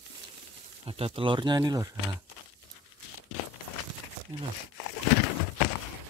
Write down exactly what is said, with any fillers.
Ada telurnya ini lor. Nah. Ini lor.